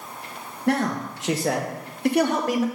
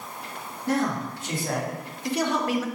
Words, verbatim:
"Now," she said, "if you'll help me